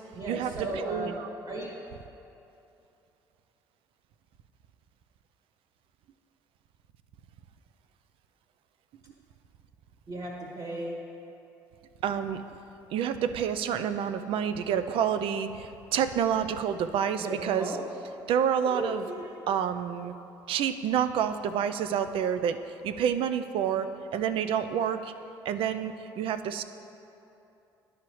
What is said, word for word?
You Yeah, have to so, pay. um, are you, you have to pay? um, you have to pay a certain amount of money to get a quality technological device Wait, because what? there are a lot of um, cheap knockoff devices out there that you pay money for and then they don't work and then you have to